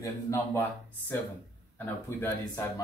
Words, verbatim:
the number seven, and I'll put that inside my